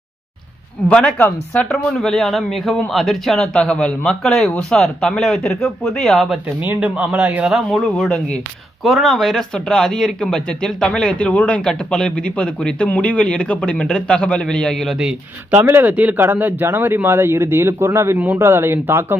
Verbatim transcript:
வணக்கம். சற்றுமுன் வெளியான மிகவும் அதிர்ச்சியான தகவல். மக்களை உசார், தமிழகத்திற்கு புதிய ஆபத்து மீண்டும் அமலாகிறதா முழு ஊரடங்கு. கொரோனா வைரஸ் தொற்று அதிகரிக்கும் பட்சத்தில் தமிழகத்தில் ஊரடங்கு கட்டுப்பாடுகள் விதிப்பது குறித்து முடிவுகள் எடுக்கப்படும் என்று தகவல் வெளியாகியுள்ளது. தமிழகத்தில் கடந்த ஜனவரி மாத இறுதியில் கொரோனாவின் மூன்றாவது அலையின் தாக்கம்